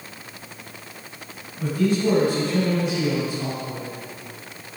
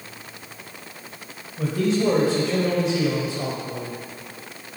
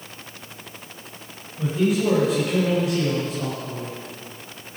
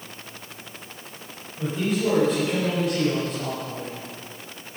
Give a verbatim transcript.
With these words, he turned on his heel and stalked away.